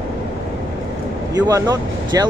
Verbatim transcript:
You are not jealous.